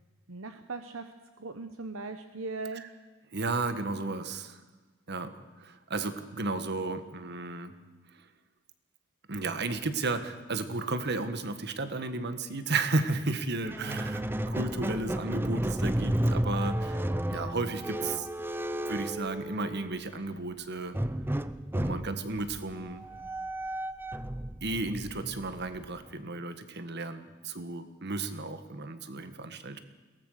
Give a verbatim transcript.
Nachbarschaftsgruppen zum Beispiel? Ja, genau so was. Ja. Also, g genau so, hm ja, eigentlich gibt's ja also gut, kommt vielleicht auch 'n bisschen auf die Stadt an, in die man zieht, wie viel kulturelles Angebot es da gibt. Aber ja, häufig gibt's, würde ich sagen, immer irgendwelche Angebote, wo man ganz ungezwungen eh in die Situation dann reingebracht wird, neue Leute kennenlernen zu müssen auch, wenn man zu solchen Veranstaltungen